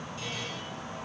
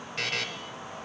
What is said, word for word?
(no speech)